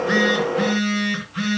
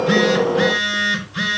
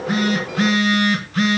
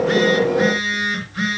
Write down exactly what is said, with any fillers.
(no speech)